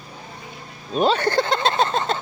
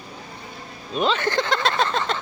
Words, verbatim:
Oh.